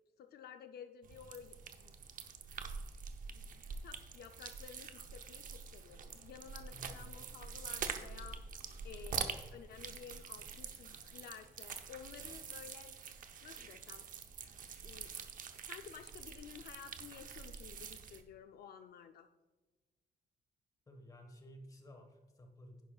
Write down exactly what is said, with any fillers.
Satırlarda gezdirdiği o kitap yapraklarını hissetmeyi çok seviyorum. Yanına mesela not aldılarsa veya e, önemli bir yerin altını çizdilerse onları böyle nasıl desem e, sanki başka birinin hayatını yaşıyormuşum gibi hissediyorum o anlarda. Tabii yani şey etkisi de var kitapların.